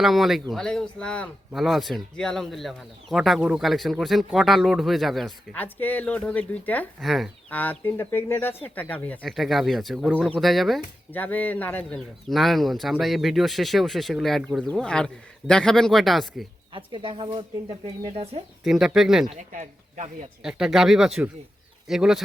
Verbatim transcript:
আসসালামু আলাইকুম। ওয়ালাইকুম আসসালাম। ভালো আছেন? জি আলহামদুলিল্লাহ ভালো। কটা গরু কালেকশন করছেন? কটা লোড হয়ে যাবে আজকে? আজকে লোড হবে দুইটা। হ্যাঁ। আর তিনটা প্রেগন্যান্ট আছে, একটা গাভী আছে। একটা গাভী আছে। গরুগুলো কোথায় যাবে? যাবে নারায়ণগঞ্জ। নারায়ণগঞ্জ। আমরা এই ভিডিও শেষে অবশ্যই সেগুলো অ্যাড করে দেব। আর দেখাবেন কয়টা আজকে? আজকে দেখাবো তিনটা প্রেগন্যান্ট আছে। তিনটা প্রেগন্যান্ট আর একটা গাভী আছে। একটা গাভী বাছুর। এগুলো